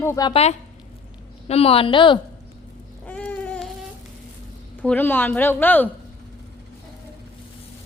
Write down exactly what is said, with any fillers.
ผูกเอาไปน้ำมอนเด้อผูน้ำมอนพอเลิกเด้อ